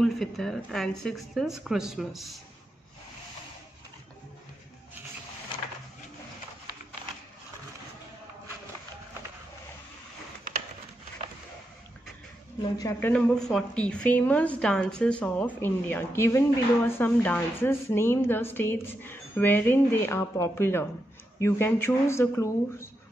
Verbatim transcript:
Fitr, and sixth is Christmas. Now chapter number forty, famous dances of India. Given below are some dances. Name the states wherein they are popular. You can choose the clues